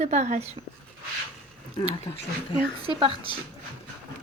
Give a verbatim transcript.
Préparation. Attends, je vais le faire. C'est parti.